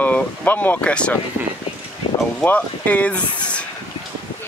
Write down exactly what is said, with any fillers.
So, one more question. Mm-hmm. uh, what is